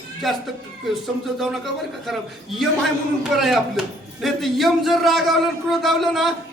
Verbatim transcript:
जास्त समजत जाऊ नका बरं का खराब. यम आहे म्हणून बरं आहे आपलं, नाही तर यम जर रागावलं क्रोधावलं ना